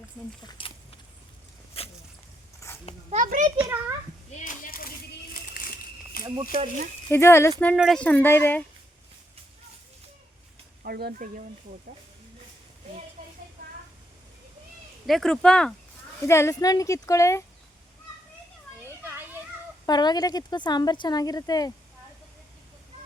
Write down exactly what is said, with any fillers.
ಇದು ಹಲಸಿನ ನೋಡಿ ಚಂದ ಇದೆ. ಅವಳಗೊಂದು ತೆಗಿಯೋ ಒಂದು ಫೋಟೋ. ರೇ ಕೃಪಾ, ಇದು ಹಲಸಿನ ಹಣ್ಣು ಕಿತ್ಕೊಳ್ಳೆ. ಪರವಾಗಿಲ್ಲ, ಕಿತ್ಕೊ, ಸಾಂಬಾರು ಚೆನ್ನಾಗಿರುತ್ತೆ.